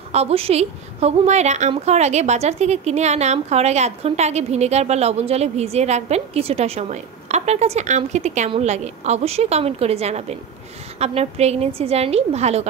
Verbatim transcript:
অবশ্যই হবু মায়েরা আম খাওয়ার আগে বাজার থেকে কিনে আনা আম খাওয়ার আগে আধ ঘন্টা আগে ভিনেগার বা লবণ জলে ভিজিয়ে রাখবেন কিছুটা সময়। আপনার কাছে আম খেতে কেমন লাগে অবশ্যই কমেন্ট করে জানাবেন। আপনার প্রেগনেন্সি জার্নি ভালো